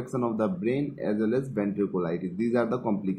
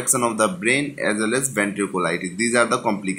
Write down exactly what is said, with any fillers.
of the brain as well as ventriculitis. These are the complications.